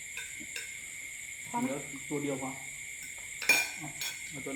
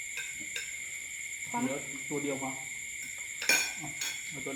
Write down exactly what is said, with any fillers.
เหลือตัวเดียวพอ